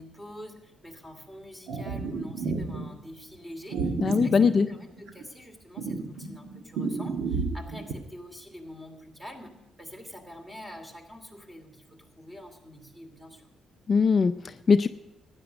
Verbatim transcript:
une pause, mettre un fond musical ou lancer même un défi léger, bah, Ah c'est oui, vrai que bonne ça peut idée. permettre de casser justement cette routine, hein, que tu ressens. Après, accepter aussi les moments plus calmes, bah, c'est vrai que ça permet à chacun de souffler, donc il faut trouver, hein, son équilibre, bien sûr. Mmh. Mais tu